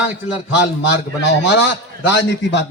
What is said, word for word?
चलर खाल मार्ग बनाओ, हमारा राजनीति बात